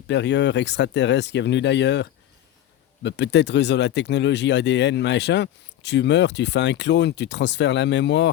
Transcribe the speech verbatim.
supérieur extraterrestre qui est venu d'ailleurs. Bah, peut-être ils ont la technologie A D N, machin. Tu meurs, tu fais un clone, tu transfères la mémoire.